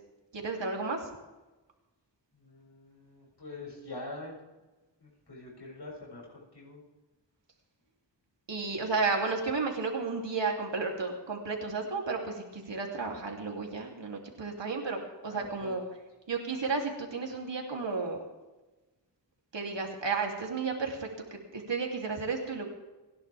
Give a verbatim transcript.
¿Quieres decir algo más? Mm, Pues ya, pues yo quiero ir a cenar contigo. Y, o sea, bueno, es que me imagino como un día completo, completo, ¿sabes? Como, pero pues si quisieras trabajar y luego ya, en la noche, pues está bien, pero, o sea, Ah, como pero yo quisiera, si tú tienes un día como que digas, ah, este es mi día perfecto, que este día quisiera hacer esto y lo